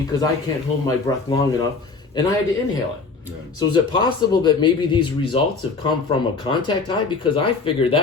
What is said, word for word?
because I can't hold my breath long enough, and I had to inhale it. Yeah. So is it possible that maybe these results have come from a contact high? Because I figured that